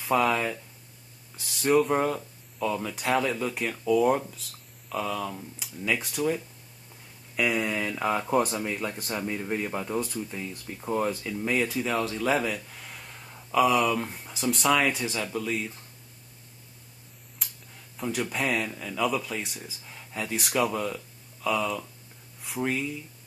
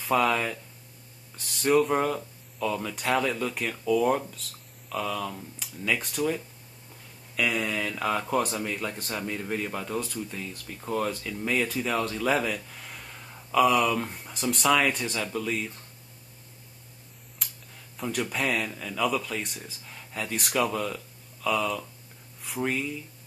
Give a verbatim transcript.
find silver or metallic looking orbs um, next to it. And uh, of course I made, like I said, I made a video about those two things because in May of two thousand eleven, um, some scientists, I believe, from Japan and other places had discovered uh, free